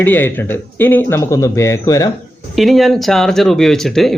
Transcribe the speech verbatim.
Ready ആയിട്ടുണ്ട്. ഇനി നമുക്കൊന്ന് ബാക്ക് വരാം. ഇനി ഞാൻ ചാർജർ ഉപയോഗിച്ചിട്ട്